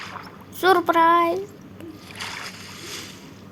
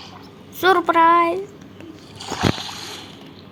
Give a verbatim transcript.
Сюрприз!